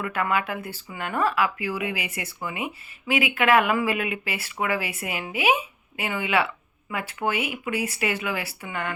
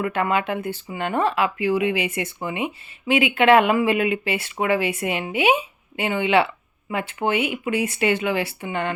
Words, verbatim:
మూడు టమాటాలు తీసుకున్నాను, ఆ ప్యూరీ వేసేసుకొని మీరు ఇక్కడ అల్లం వెల్లుల్లి పేస్ట్ కూడా వేసేయండి. నేను ఇలా మర్చిపోయి ఇప్పుడు ఈ స్టేజ్లో వేస్తున్నాను.